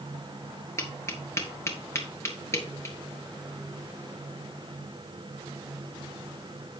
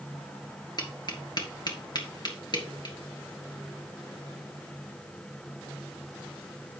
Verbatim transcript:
(no speech)